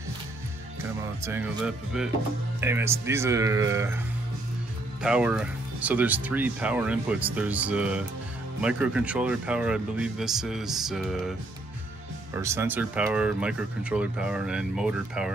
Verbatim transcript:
Got them all tangled up a bit. Anyways, these are uh, power. So there's three power inputs. There's uh, microcontroller power, I believe this is, uh, or sensor power, microcontroller power, and motor power.